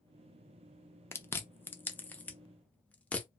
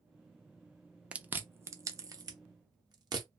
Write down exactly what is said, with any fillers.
(no speech)